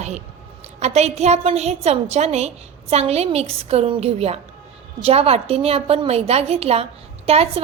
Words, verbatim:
आहे. आता इथे आपण हे चमच्याने चांगले मिक्स करून घेऊया. ज्या वाटीने आपण मैदा घेतला त्याच